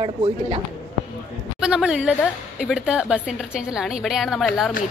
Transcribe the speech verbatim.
അവിടെ പോയിട്ടില്ല. ഇപ്പം നമ്മളുള്ളത് ഇവിടുത്തെ ബസ് ഇന്റർചേഞ്ചിലാണ്. ഇവിടെയാണ് നമ്മൾ എല്ലാവരും